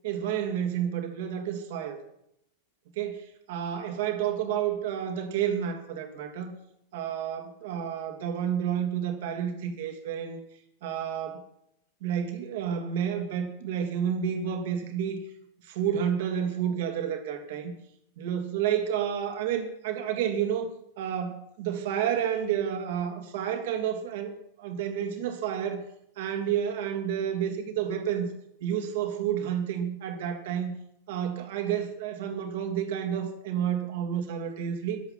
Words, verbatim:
is one invention in particular, that is fire. Okay, uh, if I talk about uh, the caveman for that matter, uh, uh, the one belonging to the Paleolithic age, wherein uh, like uh, ma- but like human beings were basically food hunters and food gatherers at that time. You know, so like uh, I mean, ag- again, you know, uh, the fire and uh, uh, fire kind of and uh, the invention of fire and uh, and uh, basically the weapons used for food hunting at that time. Uh, I guess if I'm not wrong, they kind of emerged almost simultaneously.